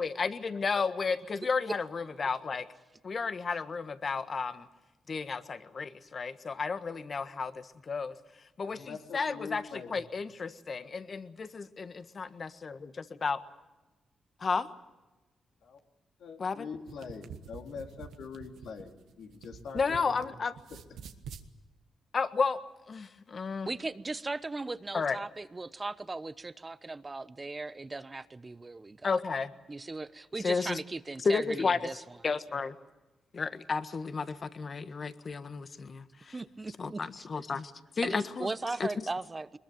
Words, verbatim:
Wait, I need to know where, because we already had a room about like, we already had a room about um, dating outside your race, right? So I don't really know how this goes. But what she said was actually quite interesting. And, and this is, and it's not necessarily just about, huh? What happened? Replay. Don't mess up the replay. You just start no, no, I'm, I'm uh, well, mm. we can just start the room with no right. topic. We'll talk about what you're talking about there. It doesn't have to be where we go. Okay. You see what, we're so just trying is, to keep the integrity so this is why of this, this one. Goes for, you're absolutely motherfucking right. You're right, Cleo. Let me listen to you. Hold on, hold on. See, I told, Once I heard, I, I was like,